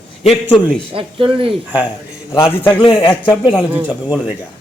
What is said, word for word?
একচল্লিশ একচল্লিশ হ্যাঁ, রাজি থাকলে এক চাপবে, নাহলে দুই চাপবে, বলে দেখা।